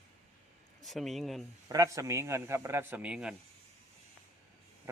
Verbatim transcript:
สมีเงินรัศมีเงินครับรัศมีเงิน